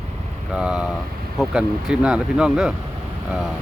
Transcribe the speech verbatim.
ก็พบกันคลิปหน้าแล้วพี่น้องเด้อ